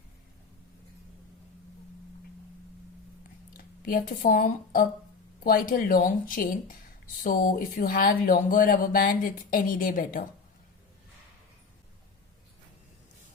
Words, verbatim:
We have to form a quite a long chain. So if you have longer rubber bands, it's any day better.